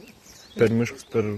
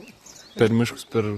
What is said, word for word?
Per miškus, per